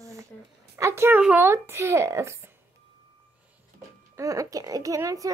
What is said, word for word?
I can't hold this. Uh, can, can I turn